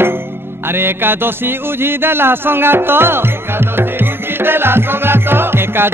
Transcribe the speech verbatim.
अरे एकादशी उजी देला संगात एकादशी उजी देला संगात एका